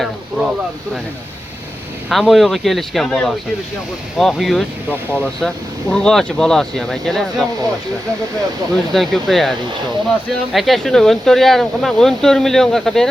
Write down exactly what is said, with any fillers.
qurollarni turishini. Hamma yo'g'i kelishgan bolasi. Oq yuz, xudo xolasa, urg'ochi bolasi ham akalar, xudo xolasa. O'zidan ko'payadi inshaalloh. Aka shuni o'n to'rt yarim qilmang, o'n to'rt millionga qilib